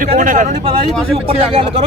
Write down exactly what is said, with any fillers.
ਕੌਣ ਹੈ? ਨਹੀਂ ਪਤਾ ਜੀ, ਤੁਸੀਂ ਉੱਪਰ ਜਾ ਕੇ ਗੱਲ ਕਰੋ।